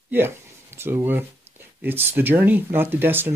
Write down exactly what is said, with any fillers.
yeah, so uh, it's the journey, not the destination.